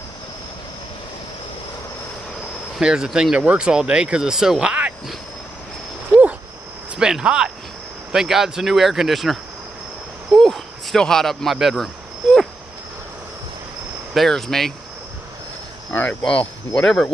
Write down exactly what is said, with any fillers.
There's the thing that works all day because it's so hot. Whew, it's been hot. Thank God it's a new air conditioner. Whew, it's still hot up in my bedroom. Whew. There's me. All right, well, whatever it was.